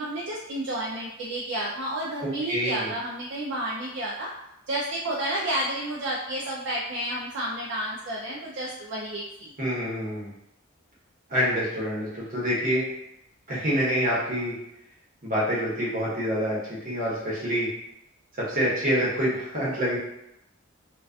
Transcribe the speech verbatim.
हमने just enjoyment के लिए किया था और घर में ही ओके। किया था, हमने कहीं बाहर नहीं किया था। जस्ट एक होता है ना गैदरिंग हो जाती है, सब बैठे हैं, हम सामने डांस कर रहे हैं, तो जस्ट वही एक सीन हुँ, था। हुँ, हुँ। Understood, understood. तो देखिए, कहीं न कहीं आपकी बातें जो थी बहुत ही ज़्यादा अच्छी थी और स्पेशली सबसे अच्छी अगर कोई बात लगे